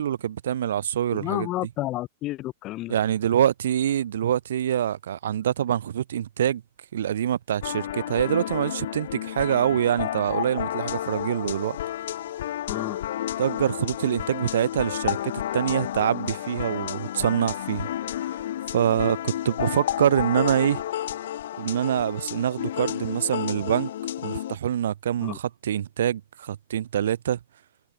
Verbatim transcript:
اللي كانت بتعمل العصاير اه والحاجات اه دي. بتاع العصير والكلام ده. يعني دلوقتي ايه، دلوقتي هي ك- عندها طبعا خطوط انتاج القديمه بتاعت شركتها، هي دلوقتي ما عادش بتنتج حاجه قوي، يعني انت قليل ما تلاقي حاجه في راجيلو دلوقتي. اه. تأجر خطوط الانتاج بتاعتها للشركات التانية تعبي فيها وتصنع فيها. فكنت بفكر ان انا ايه، ان انا بس ناخده كارد مثلا من البنك ونفتحوا لنا كام اه. خط انتاج، خطين تلاتة،